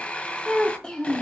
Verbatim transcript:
Okay.